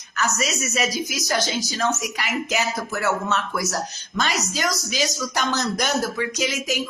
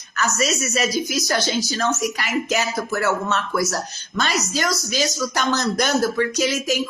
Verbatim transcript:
Às vezes é difícil a gente não ficar inquieto por alguma coisa, mas Deus mesmo está mandando, porque Ele tem